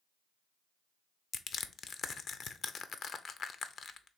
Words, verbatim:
(no speech)